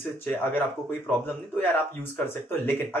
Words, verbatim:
से अगर आपको कोई प्रॉब्लम नहीं तो यार आप यूज कर सकते हो, लेकिन